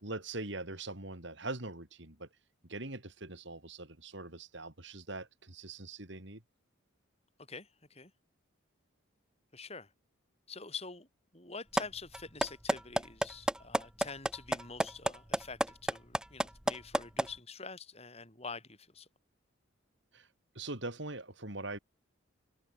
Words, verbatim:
let's say, yeah, there's someone that has no routine, but getting into fitness all of a sudden sort of establishes that consistency they need. Okay, okay, for sure. So, so what types of fitness activities uh, tend to be most uh, effective to, you know, maybe for reducing stress, and why do you feel so? So definitely, uh, from what I